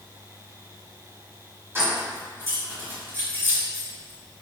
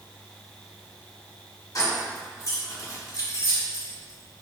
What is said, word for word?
(no speech)